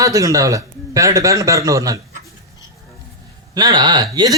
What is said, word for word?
பார்த்துக்கிண்டா அவளை பேரட்டு parent parent ஒரு நாள் என்னடா எது